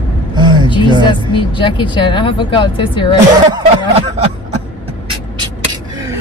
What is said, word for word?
Oh, Jesus, God. Me Jackie Chan. I have forgot to test you right now.